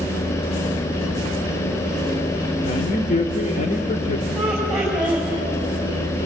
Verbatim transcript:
I think you're being honey for